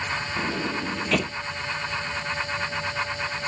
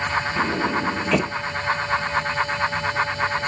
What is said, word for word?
(no speech)